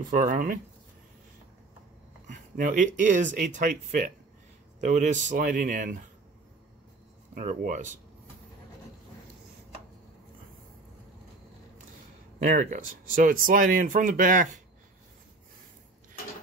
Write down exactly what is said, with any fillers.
too far on me. Now, it is a tight fit, though it is sliding in, or it was. There it goes. So it's sliding in from the back.